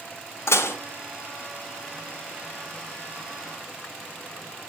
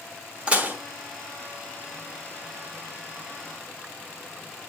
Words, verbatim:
(no speech)